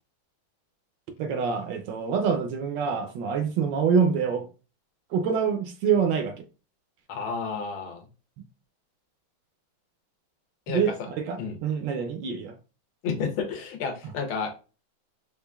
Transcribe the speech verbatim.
だから、えっと、わざわざ自分がその相槌の間を読んでお行う必要はないわけ。ああ。え、なんかで、さ、あれか、うん。うん、なになに、いいよいいよ。いや、なんか